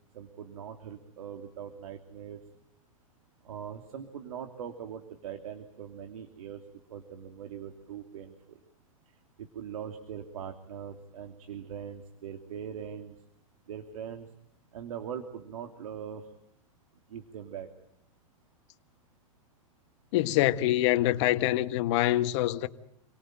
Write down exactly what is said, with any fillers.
Some could not help uh, without nightmares. Uh, some could not talk about the Titanic for many years because the memory were too painful. People lost their partners and children, their parents, their friends, and the world could not uh, give them back. Exactly, and the Titanic reminds us that